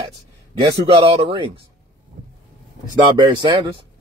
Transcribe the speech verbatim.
Guess who got all the rings? It's not Barry Sanders.